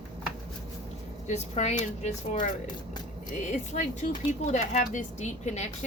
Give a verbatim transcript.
Just praying just for, it's like two people that have this deep connection.